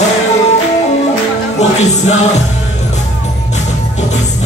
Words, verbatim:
Porque senão